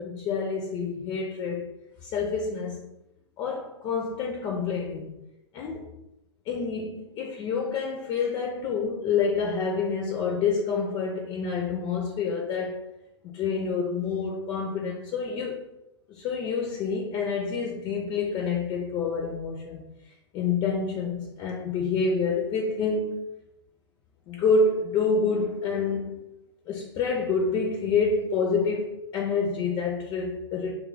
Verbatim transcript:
jealousy, hatred, selfishness, or constant complaining. And in, if you can feel that too, like a heaviness or discomfort in an atmosphere that drain your mood, confidence, so you so you see energy is deeply connected to our emotion, intentions, and behavior. We think good, do good, and spread good. We create positive energy that re- re-